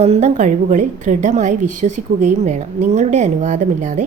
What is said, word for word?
സ്വന്തം കഴിവുകളിൽ ദൃഢമായി വിശ്വസിക്കുകയും വേണം. നിങ്ങളുടെ അനുവാദമില്ലാതെ